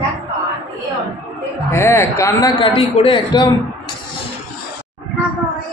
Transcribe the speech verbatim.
হ্যাঁ কান্নাকাটি করে একদম